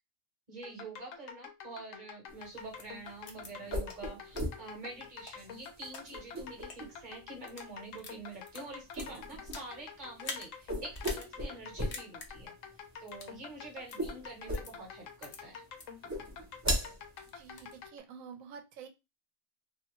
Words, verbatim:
ये योगा करना और सुबह प्राणायाम वगैरह योगा अ, मेडिटेशन ये तीन चीज़ें तो मेरी फिक्स हैं कि मैं अपने मॉर्निंग रूटीन में रखती हूँ और इसके बाद ना सारे कामों में एक अलग से एनर्जी फील होती है। तो ये मुझे वेल-बीइंग करने में बहुत हेल्प करता है। जी, देखिए अ, बहुत सही